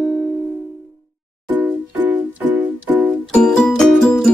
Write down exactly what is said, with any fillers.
(no speech)